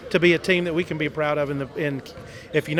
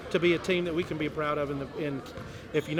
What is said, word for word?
to be a team that we can be proud of in the in if you know